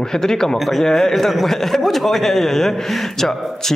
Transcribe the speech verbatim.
Itu dia kan makanya itu heboh coy ya ya. Cak